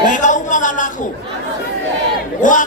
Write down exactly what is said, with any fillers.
Pero ang mga nako,